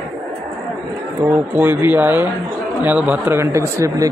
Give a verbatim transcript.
तो कोई भी आए या तो बहत्तर घंटे की स्लिप ले